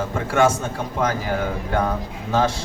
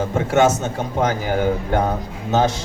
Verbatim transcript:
Прекрасна компанія для наших